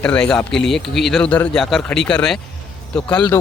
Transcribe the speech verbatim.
रहेगा आपके लिए, क्योंकि इधर उधर जाकर खड़ी कर रहे हैं तो कल दो